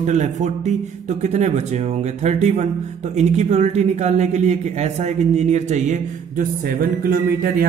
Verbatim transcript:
Total है forty, तो कितने बचे होंगे थर्टी वन। तो इनकी प्रोबेबिलिटी निकालने के लिए कि ऐसा एक इंजीनियर चाहिए जो सेवन किलोमीटर या